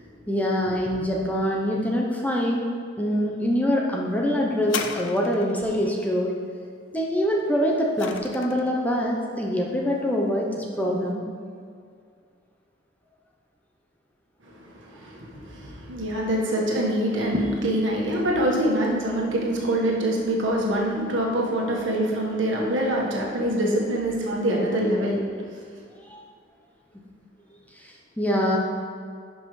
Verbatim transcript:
Yeah, in Japan, you cannot find mm, in your umbrella dress a water inside a store. They even provide the plastic umbrella bags everywhere to avoid this problem. Yeah, that's such a neat and clean idea. But also imagine someone getting scolded just because one drop of water fell from their umbrella. Japanese discipline is on the another level. Yeah,